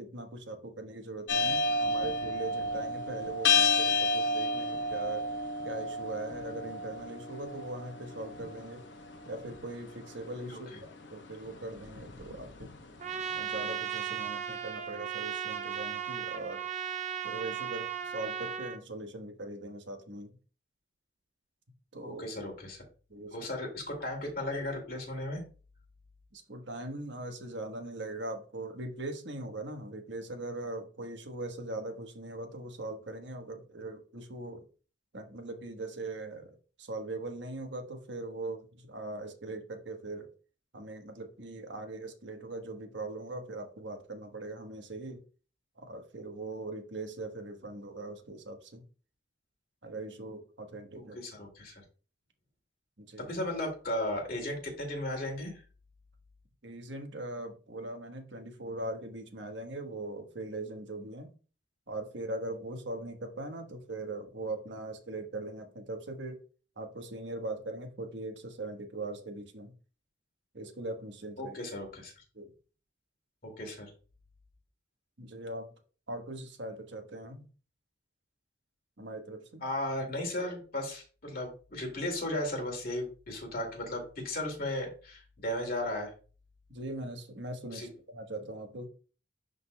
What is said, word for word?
इतना कुछ आपको करने की ज़रूरत नहीं है। हमारे फुल एजेंट आएंगे, पहले वो आएंगे तो सब कुछ देख लेंगे क्या क्या इशू आया है। अगर इंटरनल इशू होगा तो वो वहाँ पे सॉल्व कर देंगे, या फिर कोई फिक्सेबल इशू तो फिर वो कर देंगे। तो आपको ज़्यादा कुछ ऐसे मेहनत नहीं करना पड़ेगा सर्विस सेंटर जाने की, और फिर वो इशू कर सॉल्व करके इंस्टॉलेशन भी कर ही देंगे साथ में। तो ओके सर, ओके सर। वो सर इसको टाइम कितना लगेगा रिप्लेस होने में? इसको टाइम वैसे ज़्यादा नहीं लगेगा, आपको रिप्लेस नहीं होगा ना। रिप्लेस अगर कोई इशू वैसे ज़्यादा कुछ नहीं होगा तो वो सॉल्व करेंगे। अगर इशू मतलब कि जैसे सॉल्वेबल नहीं होगा तो फिर वो एस्केलेट करके फिर हमें मतलब कि आगे एस्केलेट होगा, जो भी प्रॉब्लम होगा फिर आपको बात करना पड़ेगा हमें से ही, और फिर वो रिप्लेस या फिर रिफंड होगा उसके हिसाब से, अगर इशू ऑथेंटिक है। Okay sir, okay sir. तभी सर मतलब एजेंट कितने दिन में आ जाएंगे? एजेंट बोला मैंने ट्वेंटी फोर आवर के बीच में आ जाएंगे वो फील्ड एजेंट जो भी हैं, और फिर अगर वो सॉल्व नहीं कर पाए ना तो फिर वो अपना एस्केलेट कर लेंगे अपनी तरफ से, फिर आपको सीनियर बात करेंगे फोर्टी एट से सेवेंटी टू आवर्स के बीच में। इसके लिए आप निश्चिंत रहिए। Okay sir, okay sir, okay sir जी। आप और कुछ सहायता चाहते हैं हमारी तरफ से? आ, नहीं सर, बस मतलब रिप्लेस हो जाए सर, बस यही इशू था कि मतलब पिक्सल उसमें डैमेज आ रहा है जी। मैंने मैं सुनिश्चित करना चाहता हूँ आपको